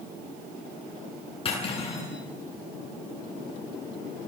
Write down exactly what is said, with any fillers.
(no speech)